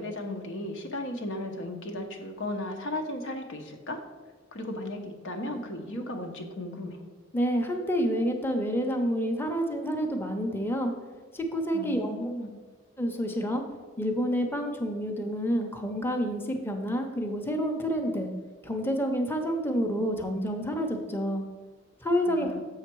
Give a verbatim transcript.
대장물이 시간이 지나면서 인기가 줄거나 사라진 사례도 있을까? 그리고 만약에 있다면 그 이유가 뭔지 궁금해. 네, 한때 유행했던 외래작물이 사라진 사례도 많은데요. 십구 세기 어, 연수 실험, 일본의 빵 종류 등은 건강 인식 변화, 그리고 새로운 트렌드, 경제적인 사정 등으로 점점 사라졌죠. 사회적인